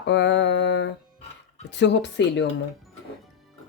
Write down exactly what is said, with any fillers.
е, цього псиліуму.